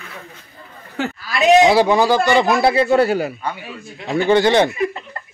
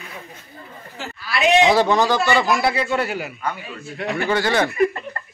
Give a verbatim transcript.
আমাদের বন দপ্তরে ফোনটা কে করেছিলেন? আপনি করেছিলেন?